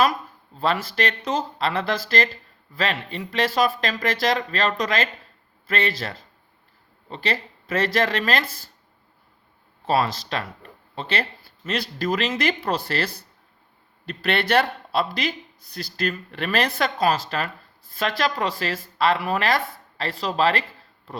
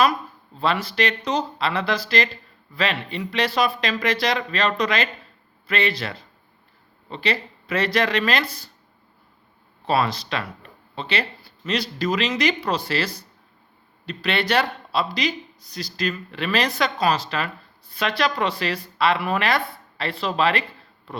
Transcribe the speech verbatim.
from one state to another state, when in place of temperature we have to write pressure. Okay, pressure remains constant. Okay, means during the process the pressure of the system remains a constant. Such a process are known as isobaric process.